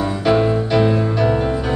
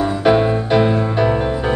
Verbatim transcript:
(no speech)